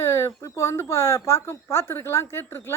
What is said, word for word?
இப்போ வந்து பா பார்க்க பார்த்துருக்கலாம் கேட்டிருக்கலாம்.